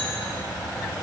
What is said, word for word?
(no speech)